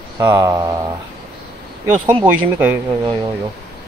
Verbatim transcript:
자, 요 손 보이십니까? 요, 요, 요, 요.